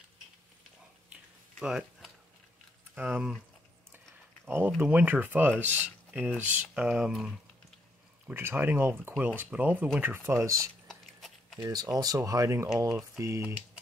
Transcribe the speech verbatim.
But um, all of the winter fuzz is, um, which is hiding all of the quills, but all of the winter fuzz is also hiding all of the